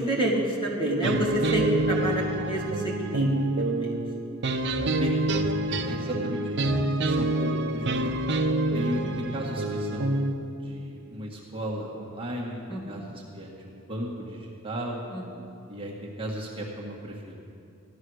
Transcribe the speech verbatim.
diferentes também, né? Ou você sempre trabalha com o mesmo segmento, pelo menos? Exatamente isso. Tem casos que são de uma escola online, tem casos que é de um banco digital, Uhum. e aí tem casos que é para uma prefeitura.